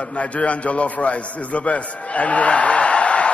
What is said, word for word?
Nigerian jollof rice is the best.